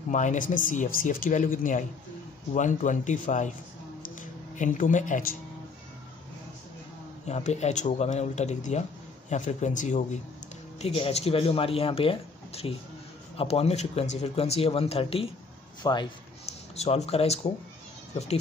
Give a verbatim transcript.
Minus में C F C F की value कितनी I one twenty five into में एच, यहाँ पे एच होगा, मैंने उल्टा लिख दिया, यहाँ फ्रिक्वेंसी होगी, ठीक है। एच की वैल्यू हमारी यहाँ पे है थ्री अपॉन में फ्रिक्वेंसी, फ्रिक्वेंसी है वन थर्टी फाइव। सॉल्व करा इसको, फिफ्टी